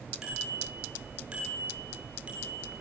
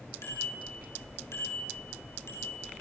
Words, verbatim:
(no speech)